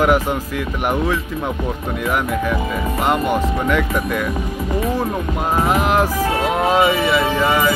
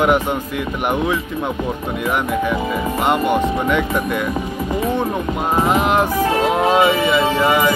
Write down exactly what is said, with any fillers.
Corazoncito, la última oportunidad, mi gente. Vamos, conéctate. Uno más. Ay, ay, ay.